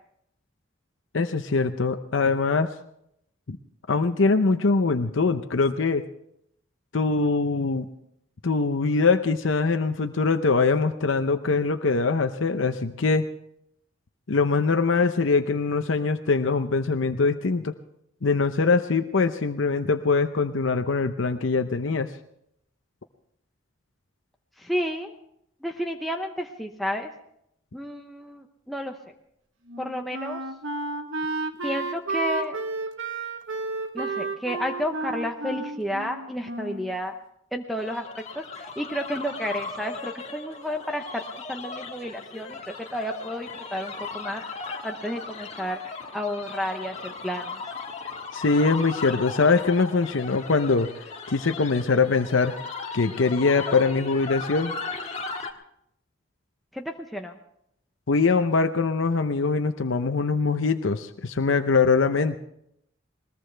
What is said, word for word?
Eso es cierto. Además, aún tienes mucha juventud. Creo que tu, tu vida quizás en un futuro te vaya mostrando qué es lo que debes hacer. Así que lo más normal sería que en unos años tengas un pensamiento distinto. De no ser así, pues simplemente puedes continuar con el plan que ya tenías. Sí, definitivamente sí, ¿sabes? Mm, no lo sé. Por lo menos pienso que, no sé, que hay que buscar la felicidad y la estabilidad en todos los aspectos y creo que es lo que haré, ¿sabes? Creo que estoy muy joven para estar pensando en mi jubilación y creo que todavía puedo disfrutar un poco más antes de comenzar a ahorrar y a hacer planes. Sí, es muy cierto. ¿Sabes qué me funcionó cuando quise comenzar a pensar qué quería para mi jubilación? ¿Qué te funcionó? Fui a un bar con unos amigos y nos tomamos unos mojitos. Eso me aclaró la mente.